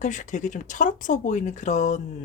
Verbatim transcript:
가끔씩 되게 좀 철없어 보이는 그런